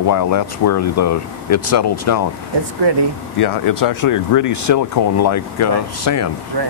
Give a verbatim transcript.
a while, that's where the it settles down. It's gritty. Yeah, it's actually a gritty silicone-like uh, right. sand. Right.